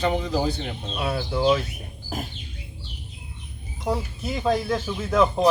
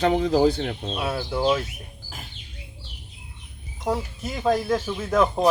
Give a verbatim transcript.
সামগ্রী দেওয়া হয়েছে না আপনার? দেওয়া হয়েছে। এখন কি পাইলে সুবিধা হয়?